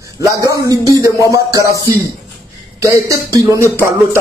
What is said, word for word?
La grande Libye de Muammar Kadhafi, qui a été pilonnée par l'OTAN.